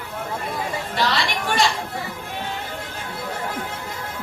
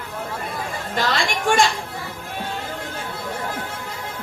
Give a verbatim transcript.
దానికి కూడా